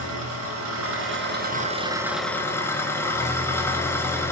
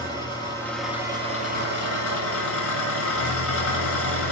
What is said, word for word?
(no speech)